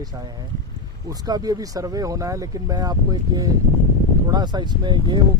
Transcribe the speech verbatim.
आए हैं, उसका भी अभी सर्वे होना है। लेकिन मैं आपको एक ये थोड़ा सा इसमें ये वो